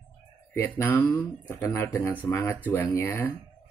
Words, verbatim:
Vietnam terkenal dengan semangat juangnya,